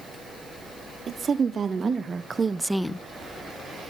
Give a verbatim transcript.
It's seven fathom under her, clean sand.